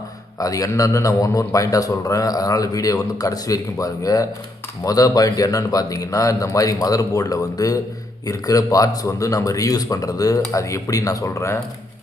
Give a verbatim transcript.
அது என்னன்னு நான் ஒன்று ஒன்று பாயிண்ட்டாக சொல்கிறேன். அதனால் வீடியோ வந்து கடைசி வரைக்கும் பாருங்கள். மொதல் பாயிண்ட் என்னன்னு பார்த்தீங்கன்னா, இந்த மாதிரி மதர் போர்டில் வந்து இருக்கிற பார்ட்ஸ் வந்து நம்ம ரீயூஸ் பண்ணுறது அது எப்படி நான் சொல்கிறேன்.